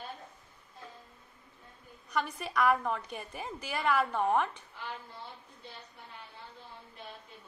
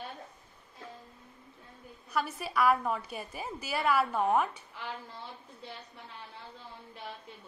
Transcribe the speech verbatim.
हम इसे are not कहते हैं। There are not are not that bananas on the table.